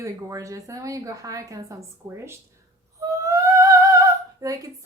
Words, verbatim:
really gorgeous. And then when you go high, it kind of sounds squished. Like it's